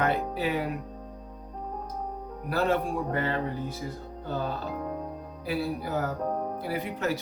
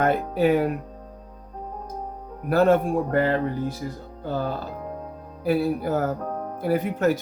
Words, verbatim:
Right, and none of them were bad releases. Uh, and uh, and if you play